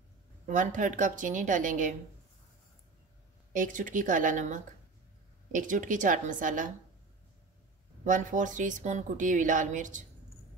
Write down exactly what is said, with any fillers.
one third cup चीनी डालेंगे, एक चुटकी काला नमक, एक चुटकी chaat masala, one fourth tea spoon कुटी हुई लाल मिर्च,